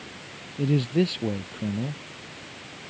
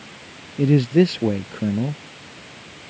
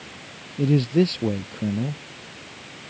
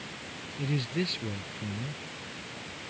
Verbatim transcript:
It is this way, Colonel.